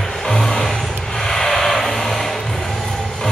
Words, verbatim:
(no speech)